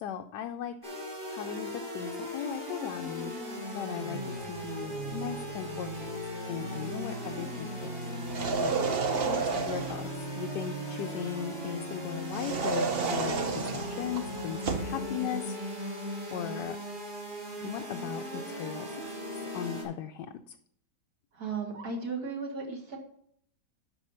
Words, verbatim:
So I like having the things that I like around me, but I like it to be nice and organized, and I know where everything is. Workouts. You've been choosing things that you want to like, or perceptions, brings you happiness, or what about materials on the other hand? Um, I do agree with what you said.